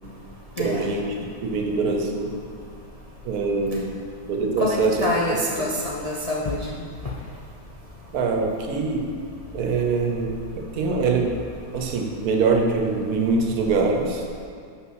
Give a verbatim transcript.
que é gente que vem do Brasil, uh, poder ter Como acesso. Como é que está aí a situação da saúde? Ah, aqui é, tem, é assim, melhor do que em muitos lugares,